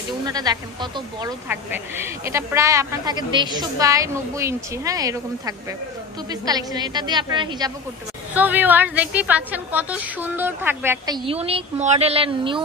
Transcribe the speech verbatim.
যে উন্নাটা দেখেন কত বড় থাকবে, এটা প্রায় আপনার থাকে দেড়শো বাই নব্বই ইঞ্চি, হ্যাঁ এরকম থাকবে টু পিস কালেকশন। এটা দিয়ে আপনারা হিজাবও করতে পারেন। সো ভিউয়ার্স দেখতেই পাচ্ছেন কত সুন্দর থাকবে, একটা ইউনিক মডেলের নিউ